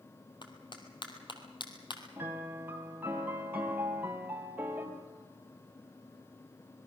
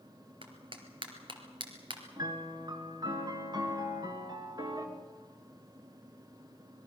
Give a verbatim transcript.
(no speech)